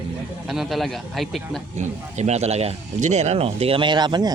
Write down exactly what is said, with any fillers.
Ano talaga, high-tech na. Hmm. Iba na talaga. Engineer, ano? Hindi ka na mahirapan yan.